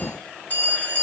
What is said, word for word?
(no speech)